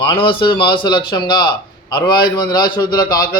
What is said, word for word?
మానవ సేవ మాస లక్ష్యంగా అరవై ఐదు మంది రాష్ట్ర విద్యులకు